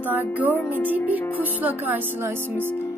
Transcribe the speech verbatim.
daha görmediği bir kuşla karşılaşmış.